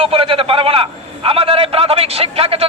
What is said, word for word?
উপরে যেতে পারবো না। আমাদের এই প্রাথমিক শিক্ষাকে